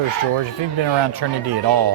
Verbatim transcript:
George, if you've been around Trinity at all,